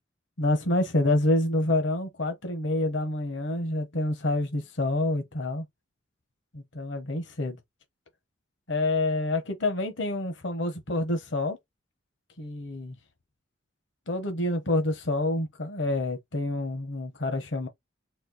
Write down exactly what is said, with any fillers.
Nasce mais cedo. Às vezes no verão, quatro e meia da manhã, já tem uns raios de sol e tal. Então é bem cedo. É, aqui também tem um famoso pôr do sol, que todo dia no pôr do sol um ca- é, tem um, um cara chamado.